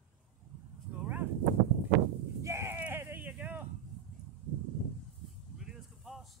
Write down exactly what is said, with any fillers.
Go around. Yeah, there you go. Ready, let's go pause.